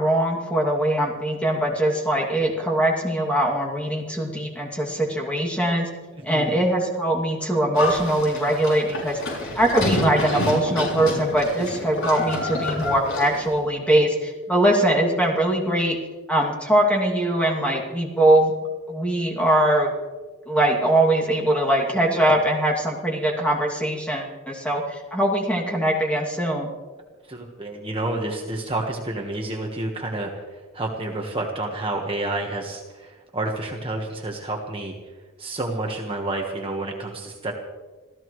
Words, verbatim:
wrong for the way I'm thinking, but just like it corrects me a lot on reading too deep into situations. And it has helped me to emotionally regulate, because I could be like an emotional person, but this has helped me to be more factually based. But listen, it's been really great um, talking to you, and like we both, we are like always able to like catch up and have some pretty good conversation. So I hope we can connect again soon. Absolutely. And you know, this this talk has been amazing with you. Kind of helped me reflect on how A I has, artificial intelligence has helped me so much in my life. You know, when it comes to step